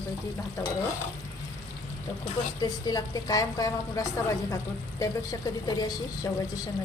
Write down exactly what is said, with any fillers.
पैकी भाताबरोबर. तर खूपच टेस्टी लागते. कायम कायम आपण रस्सा भाजी खातो, त्यापेक्षा कधीतरी अशी शेवगाची शेंगा